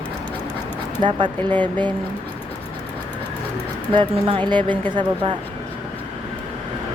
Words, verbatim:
Dapat eleven. Dapat may mga eleven ka sa baba.